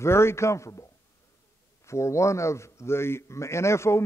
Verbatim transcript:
very comfortable for one of the N F O